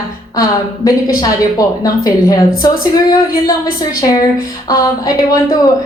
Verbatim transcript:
um, beneficiaryo po ng PhilHealth. So siguro yun lang, Mister Chair. Um, I want to